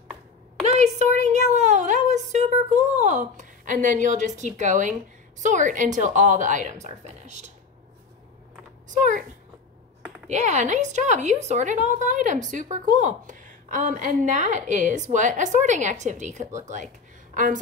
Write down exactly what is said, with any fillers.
Nice sorting yellow. That was super cool. And then you'll just keep going, sort until all the items are finished. Sort. Yeah, nice job. You sorted all the items. Super cool. Um, and that is what a sorting activity could look like. Um, so